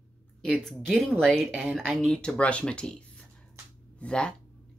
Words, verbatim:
It's getting late and I need to brush my teeth. That